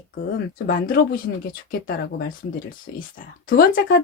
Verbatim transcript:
좀 만들어 보시는 게 좋겠다라고 말씀드릴 수 있어요. 두 번째 카드